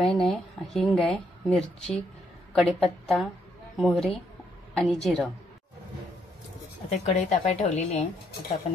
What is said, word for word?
अजवाईन आहे, हिंग आहे, मिरची, कढीपत्ता, मोहरी आणि जिरं. आता कढई तापाय ठेवलेली आहे. आता आपण